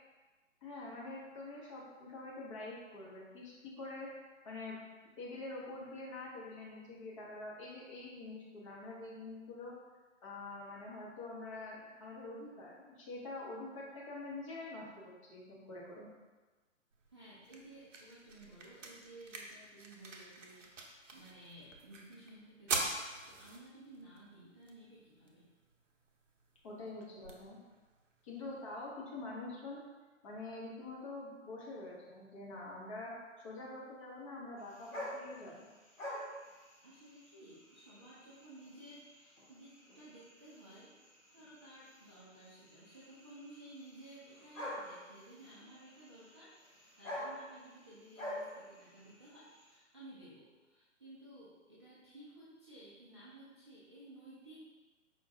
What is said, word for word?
হ্যাঁ মানে তুমি সব সময়কে ব্রাইট করবে ফিস্টি করে, মানে টেবিলের ওপর দিয়ে না, টেবিলের নিচে দিয়ে টাকা দেওয়া, এই যে এই জিনিসগুলো, আমরা যে জিনিসগুলো আহ মানে হয়তো আমরা আমাদের অধিকার, সেটা অধিকারটাকে আমরা নিজেরাই নষ্ট করছি এইসব করে করে। হ্যাঁ, এই যে এবার তুমি বলো, এই যে যেটা তুমি বললে যে মানে নিউট্রিশন থেকে দেওয়া, তো আমরা যদি না দিই তারা নেবে কিভাবে? ওটাই হচ্ছে কথা। কিন্তু তাও কিছু মানুষজন মানে রীতিমতো বসে রয়েছে যে না, আমরা সোজা পথে যাব না, আমরা বাঁকা পথেই যাব। আসলে কি, সবার যখন নিজের দিকটা দেখতে হয়, ধরো তার দরকার সেটা, সে তখন সেই নিজের এটাই দেখে যে হ্যাঁ আমার এটা দরকার, তার জন্য আমাকে যদি টেবিলের নিচ থেকে টাকা দিতে হয় আমি দেব। কিন্তু এটা ঠিক হচ্ছে কি না হচ্ছে, এর নৈতিক